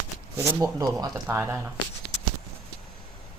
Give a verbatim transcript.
คือถ้าโดดผมอาจจะตายได้นะ